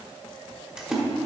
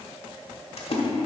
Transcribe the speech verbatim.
(no speech)